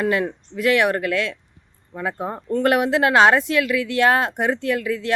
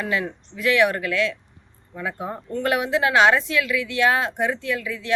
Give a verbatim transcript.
அண்ணன் விஜய் அவர்களே வணக்கம். உங்களை வந்து நான் அரசியல் ரீதியாக கருத்தியல் ரீதியாக